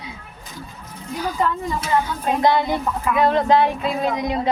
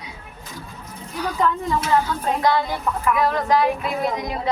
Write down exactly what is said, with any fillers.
Hindi magkano lang, wala pang price. Galing, galing kay Wizel yung